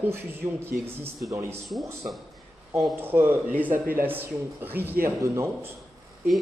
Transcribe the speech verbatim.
confusion qui existe dans les sources entre les appellations rivière de Nantes et